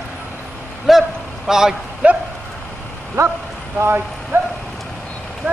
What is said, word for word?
Lấp rồi, lấp, lấp rồi, lấp.